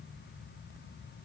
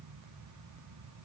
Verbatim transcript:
(no speech)